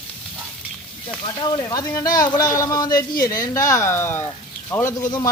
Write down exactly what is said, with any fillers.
கடவுளே பாத்தீங்கன்னா இவ்வளவு காலமா வந்து எட்டியல ஏண்டா அவ்வளவுக்கு வந்து